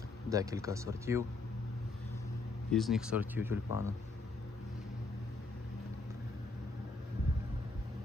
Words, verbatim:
Декілька сортів, різних сортів тюльпану.